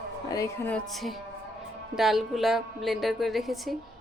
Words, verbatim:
আর এখানে হচ্ছে ডালগুলা ব্লেন্ডার করে রেখেছি।